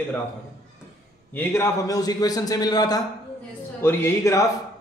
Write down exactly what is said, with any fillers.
Graph आ गया। ये graph हमें उस इक्वेशन से मिल रहा था और यही ग्राफ